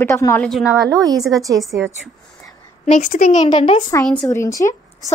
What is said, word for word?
Bit of knowledge ఉన్న వాళ్ళు ఈజీగా చేసేయచ్చు. నెక్స్ట్ థింగ్ ఏంటంటే సైన్స్ గురించి.